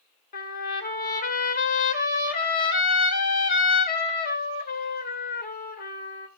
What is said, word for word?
(no speech)